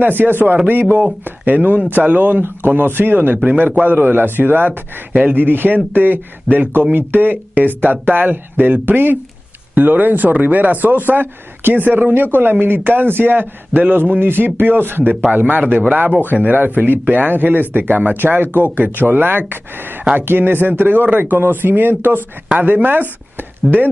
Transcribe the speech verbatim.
Hacía su arribo en un salón conocido en el primer cuadro de la ciudad, el dirigente del Comité Estatal del P R I, Lorenzo Rivera Sosa, quien se reunió con la militancia de los municipios de Palmar de Bravo, General Felipe Ángeles, Tecamachalco, Quecholac, a quienes entregó reconocimientos, además de